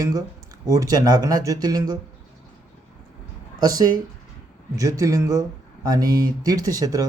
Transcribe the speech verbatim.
ओडच्या नागनाथ ज्योतिर्लिंग असे ज्योतिर्लिंग आणि तीर्थक्षेत्र